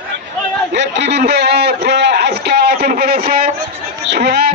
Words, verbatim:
নেতৃবৃন্দ যে আজকে আয়োজন করেছে